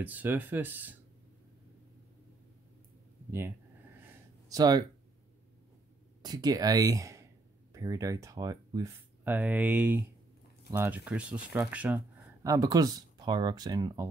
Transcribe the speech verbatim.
surface. Yeah. So to get a peridotite with a larger crystal structure, uh, because Pyrox and